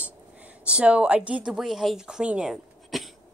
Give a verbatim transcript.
So I did the way I had to clean it.